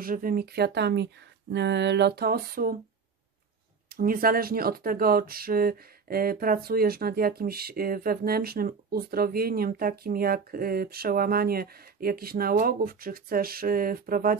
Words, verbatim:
żywymi kwiatami lotosu. Niezależnie od tego, czy pracujesz nad jakimś wewnętrznym uzdrowieniem, takim jak przełamanie jakichś nałogów, czy chcesz wprowadzić